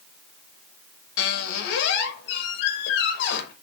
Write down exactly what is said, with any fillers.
(no speech)